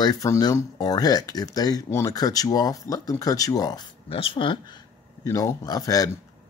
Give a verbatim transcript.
away from them, or heck, if they want to cut you off, let them cut you off. That's fine. You know, I've had